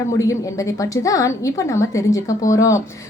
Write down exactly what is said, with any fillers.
முடியும் என்பதை பற்றி தான் இப்போ நம்ம தெரிஞ்சுக்க போறோம்.